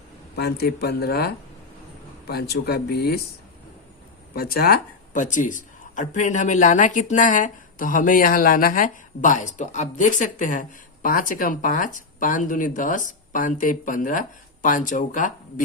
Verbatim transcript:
पांच थी पंद्रह, पांच का बीस, पचास पच्चीस। और फ्रेंड हमें लाना कितना है, तो हमें यहाँ लाना है बाईस। तो आप देख सकते हैं पांच कम पांच, पांच दूनी दस, पांच तेईस पंद्रह, पांच चौका बीस।